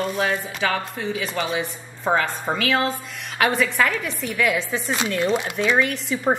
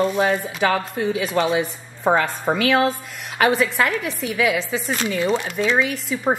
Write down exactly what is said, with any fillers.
Lola's dog food as well as for us for meals. I was excited to see this. This is new, very super